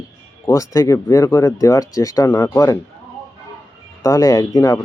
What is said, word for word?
কোষ থেকে বের করে দেওয়ার চেষ্টা না করেন তাহলে একদিন আপনি